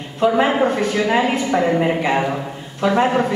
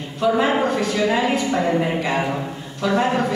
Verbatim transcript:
Formar profesionales para el mercado. Formar